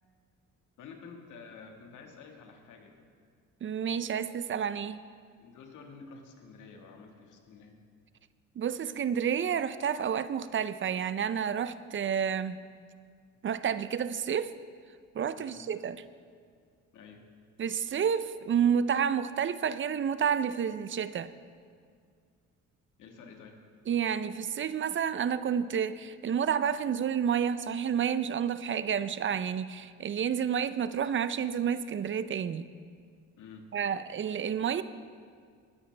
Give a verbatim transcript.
فانا كنت آه، كنت عايز اسالك على حاجه. مش عايز تسأل عن ايه؟ انت قلت برضه انك رحت اسكندريه بقى، عملت ايه في اسكندريه؟ بص، اسكندرية رحتها في اوقات مختلفة. يعني انا رحت آه، رحت قبل كده في الصيف ورحت في امم. الشتاء. ايوه. في الصيف متعة مختلفة غير المتعة اللي في الشتاء. ايه الفرق طيب؟ يعني في الصيف مثلا انا كنت المتعة بقى في نزول المية. صحيح المية مش انضف حاجة، مش اه يعني اللي ينزل مية مطروح ما يعرفش ينزل مية اسكندرية تاني. امم. فالمية